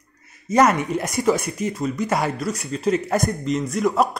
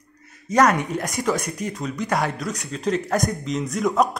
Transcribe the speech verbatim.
يعني الاسيتو اسيتيت والبيتا هيدروكسي بيوتريك اسيد بينزلوا